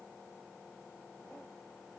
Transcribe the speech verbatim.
(no speech)